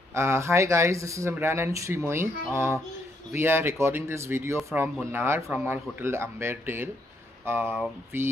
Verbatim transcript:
Uh, hi guys, this is Imran and Shrimoy. Uh, we are recording this video from Munnar, from our hotel Amberdale. Uh, we